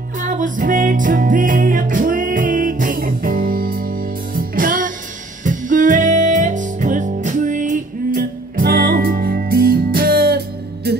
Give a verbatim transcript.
I was made to be a queen. Got the grass was green on the other